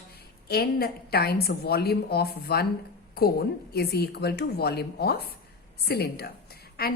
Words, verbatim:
n times volume of one cone is equal to volume of cylinder.